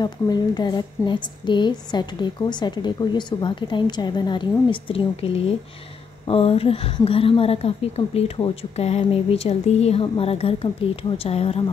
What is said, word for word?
आपको मिलूँ direct next day Saturday को। सैटरडे को ये सुबह के टाइम चाय बना रही हूँ मिस्त्रियों के लिए। और घर हमारा काफ़ी कंप्लीट हो चुका है, मे भी जल्दी ही हमारा घर कंप्लीट हो जाए और हम